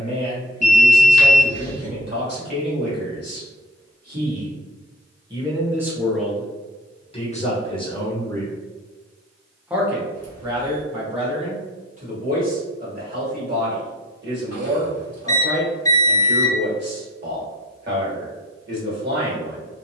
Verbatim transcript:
A man who gives himself to drinking intoxicating liquors, he, even in this world, digs up his own root. Hearken, rather, my brethren, to the voice of the healthy body. It is a more upright and pure voice. All, however, is the flying one,